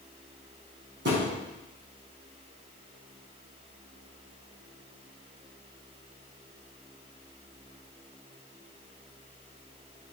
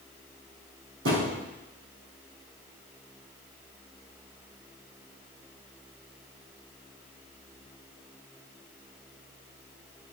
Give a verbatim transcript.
(no speech)